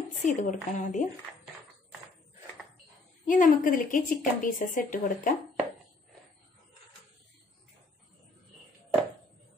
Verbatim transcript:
Mix ചെയ്ത് കൊടുക്കണം ആദ്യം. ഇനി നമുക്കിതിലേക്ക് ചിക്കൻ പീസസ് ഇട്ട് കൊടുക്കാം.